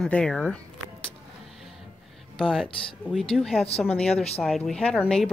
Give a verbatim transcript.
there. But we do have some on the other side. We had our neighbor